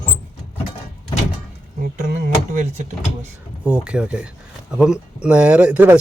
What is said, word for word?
ന്യൂട്രലിന് ഇങ്ങോട്ട് വലിച്ചിട്ട്. Okay okay. അപ്പം നേരെ ഇത്ര